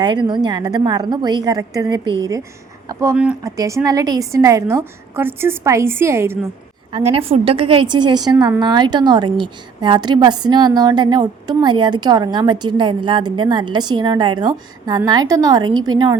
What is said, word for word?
ആയിരുന്നു, ഞാനത് മറന്നുപോയി കറക്റ്റ് അതിൻ്റെ പേര്. അപ്പം അത്യാവശ്യം നല്ല ടേസ്റ്റ് ഉണ്ടായിരുന്നു, കുറച്ച് സ്പൈസി ആയിരുന്നു. അങ്ങനെ ഫുഡൊക്കെ കഴിച്ച ശേഷം നന്നായിട്ടൊന്ന് ഉറങ്ങി. രാത്രി ബസ്സിന് വന്നതുകൊണ്ട് തന്നെ ഒട്ടും മര്യാദയ്ക്ക് ഉറങ്ങാൻ പറ്റിയിട്ടുണ്ടായിരുന്നില്ല, അതിൻ്റെ നല്ല ക്ഷീണം ഉണ്ടായിരുന്നു. നന്നായിട്ടൊന്ന് ഉറങ്ങി. പിന്നെ